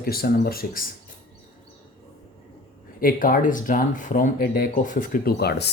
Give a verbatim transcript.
Question number six. A card is drawn from a deck of fifty-two cards.